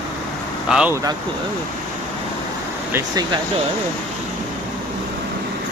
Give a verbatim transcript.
Tahu takut tu. Lesen tak ada tu.